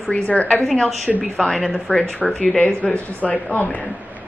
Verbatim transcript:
freezer. Everything else should be fine in the fridge for a few days, but it's just like, oh man,